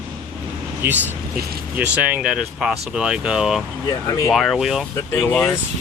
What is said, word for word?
You, you're saying that it's possibly like a yeah, I mean, wire wheel? The thing wheel is,